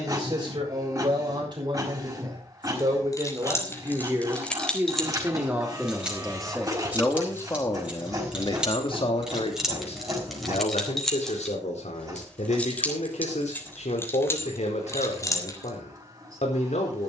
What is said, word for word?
Sister own well on to one hundred men, though within the last few years he has been thinning off the number by six. No one was following them, and they found a solitary place. Nell let him kiss her several times, and in between the kisses she unfolded to him a terrifying plan. Suddenly no boy